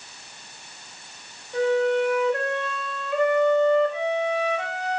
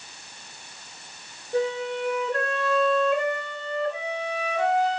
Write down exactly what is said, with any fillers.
(no speech)